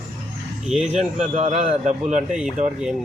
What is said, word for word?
ఏజెంట్ల ద్వారా డబ్బులు అంటే ఇంతవరకు ఏం